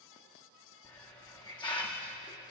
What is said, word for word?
(no speech)